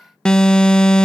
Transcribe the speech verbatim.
(no speech)